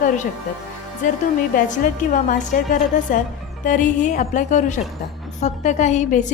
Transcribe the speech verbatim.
करू शकतात। जर तुम्ही बॅचलर किंवा मास्टर करत असाल तरीही अप्लाय करू शकता। फक्त काही बेसिक